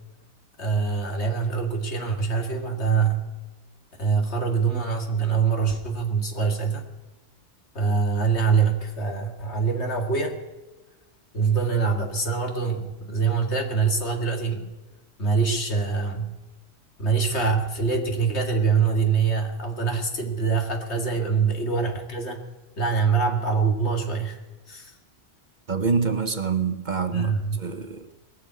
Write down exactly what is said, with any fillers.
آه لعبنا في الاول كوتشينه ومش عارف ايه، بعدها آه خرج دومنا. انا اصلا كان اول مره اشوفها، كنت صغير ساعتها، فقال لي هعلمك، فعلمني انا واخويا وفضلنا نلعب بقى. بس انا برضو زي ما قلت لك، انا لسه لغايه دلوقتي ماليش آه، ماليش في في اللي هي التكنيكات اللي بيعملوها دي، ان هي افضل احسب ده خد كذا يبقى متبقي له ورقه كذا. لا انا يعني بلعب على الله شويه. طب انت مثلا بعد ما ت-